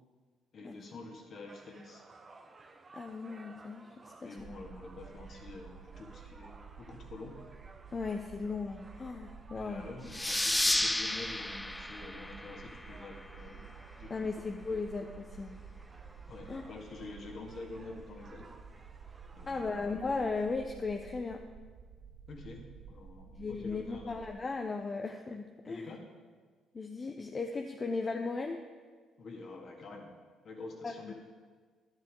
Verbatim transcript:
Et il descend jusqu'à jusqu'à Nice. Ah oui, ok. Et bon, on va pas se mentir, plutôt parce qu'il est beaucoup trop long. Ouais, c'est long. Oh, wow. Ah, mais c'est beau les Alpes aussi. Ouais, ah. Parce que j'ai grandi à Grenoble dans les Alpes. Ah bah moi, euh, oui, je connais très bien. Ok. J'ai une maison par là-bas, alors... Euh... je dis, est-ce que tu connais Valmorel? Oui, euh, bah, quand même. La grosse station ah. B.